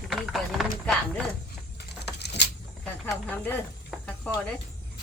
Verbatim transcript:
ดีกว่านี้มันกลางเด้อกลางเข้าทำเด้อข้าคอเด้อ